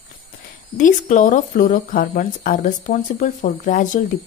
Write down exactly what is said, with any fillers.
These chlorofluorocarbons are responsible for gradual deposition